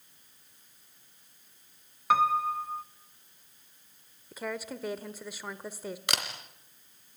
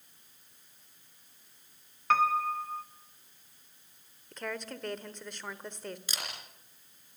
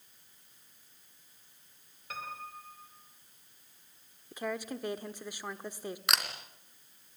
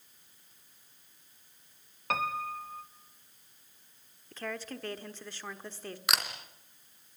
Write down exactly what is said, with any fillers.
The carriage conveyed him to the Shorncliffe station.